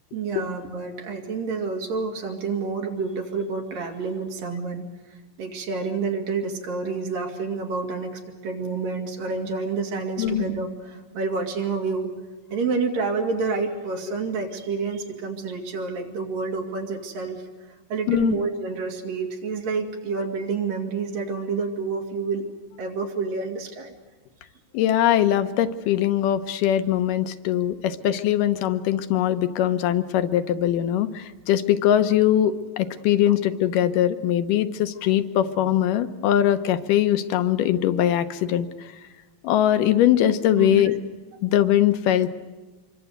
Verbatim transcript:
Yeah, but I think there's also something more beautiful about traveling with someone, like sharing the little discoveries, laughing about unexpected moments, or enjoying the silence together while watching a view. I think when you travel with the right person, the experience becomes richer, like the world opens itself a little more generously. It feels like you're building memories that only the two of you will ever fully understand. Yeah, I love that feeling of shared moments too, especially when something small becomes unforgettable, you know, just because you experienced it together. Maybe it's a street performer or a cafe you stumbled into by accident, or even just the way the wind felt